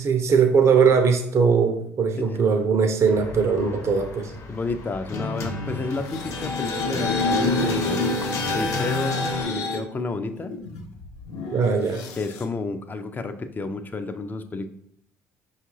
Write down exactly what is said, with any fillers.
Sí, sí recuerdo haberla visto, por ejemplo, alguna escena, pero no toda, pues. Es bonita, es una buena. Pues es la típica película de el feo y me quedo con la bonita. Ah, ya. Que es como un- algo que ha repetido mucho él de pronto en sus películas.